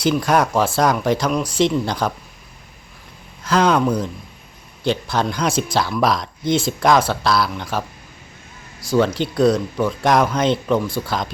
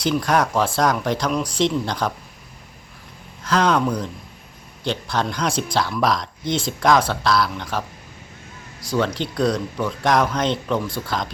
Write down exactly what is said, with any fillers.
สิ้นค่าก่อสร้างไปทั้งสิ้นนะครับ ห้าหมื่นเจ็ดพันห้าสิบสาม บาทยี่สิบเก้าสตางค์นะครับส่วนที่เกินโปรดเกล้าให้กรมสุขาภิ